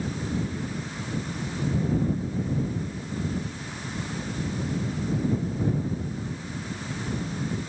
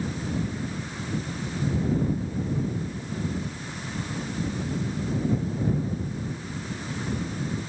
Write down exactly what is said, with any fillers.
(no speech)